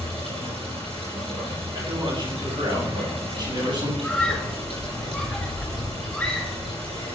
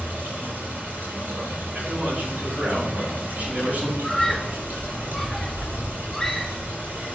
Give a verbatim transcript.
After lunch, he took her out, but she never slept.